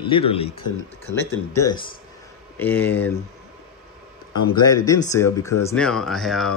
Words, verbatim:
literally co collecting dust. And I'm glad it didn't sell, because now I have